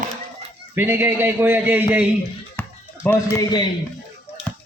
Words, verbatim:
Binigay kay Kuya J J. Boss J J.